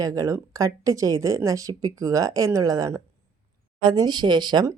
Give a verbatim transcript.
ഇലകളും കട്ട് ചെയ്ത് നശിപ്പിക്കുക എന്നുള്ളതാണ്. അതിനുശേഷം